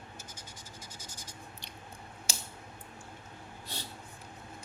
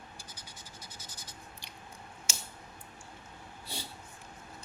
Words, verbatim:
(no speech)